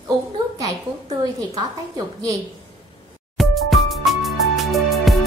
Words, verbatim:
Uống nước cải cuống tươi thì có tác dụng gì?